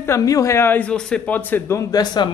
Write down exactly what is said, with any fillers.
mil reais você pode ser dono dessa